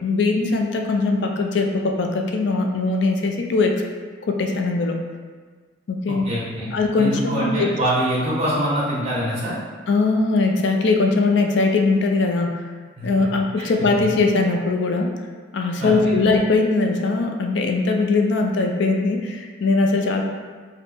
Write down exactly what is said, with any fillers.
Beans అంతా కొంచెం పక్కకు జరిపి ఒక పక్కకి నా నూనేసేసి టూ ఎగ్స్ కొట్టేసాను అందులో. ఓకే. ఓకే. ఓకే. అది కొంచెం ఎందుకు అంటే ఎగ్స్ వాళ్ళు ఎగ్ కోసమన్నా తింటారనేసా? ఆ! ఎగ్జాక్ట్‌లీ కొంచెమన్నా ఎక్సైటింగ్ ఉంటది గదా! ఆహ్, అప్పుడు చపాతీస్ చేశాను అప్పుడు గూడా. అసలు ఓకే. ఫుల్ అయిపోయింది తెలుసా! అంటే ఎంత మిగిలిందో అంత అయిపోయింది. నేనసలు చాలా